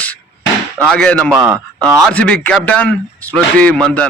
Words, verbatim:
ಹಾಗೆ ನಮ್ಮ R C B captain ಸ್ಮೃತಿ ಮಂದನ್.